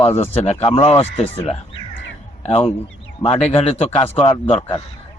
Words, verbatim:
পাওয়া যাচ্ছে না, কামলাও আসতেছে না। এখন মাঠে ঘাটে তো কাজ করার দরকার।